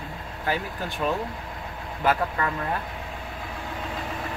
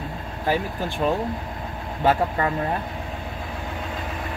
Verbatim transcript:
climate control, backup camera,